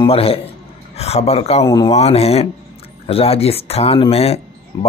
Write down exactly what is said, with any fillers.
Number है। खबर का उन्वान है राजस्थान में